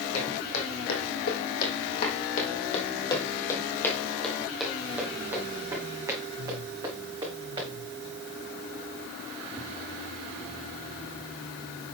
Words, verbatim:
(no speech)